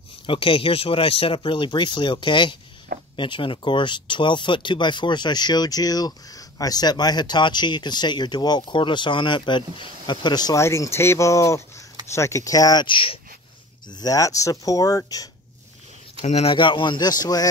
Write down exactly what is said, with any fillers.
Okay, here's what I set up really briefly, okay? Benchman, of course, twelve foot two by fours I showed you. I set my Hitachi. You can set your DeWalt cordless on it, but I put a sliding table so I could catch that support. And then I got one this way.